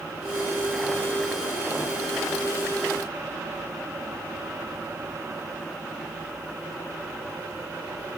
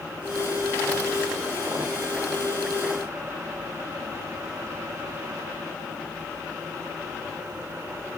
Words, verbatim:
(no speech)